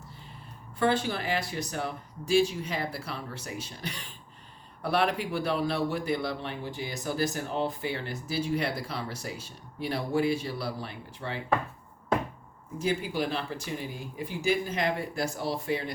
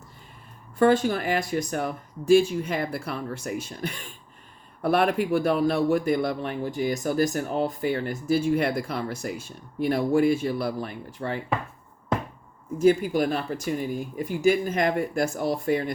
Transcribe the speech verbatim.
First, you're going to ask yourself, did you have the conversation? A lot of people don't know what their love language is. So this, in all fairness, did you have the conversation? You know, what is your love language, right? Give people an opportunity. If you didn't have it, that's all fairness.